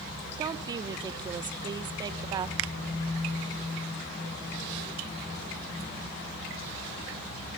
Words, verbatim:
Don't be ridiculous, please, begged the bat.